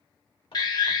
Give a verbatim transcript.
(no speech)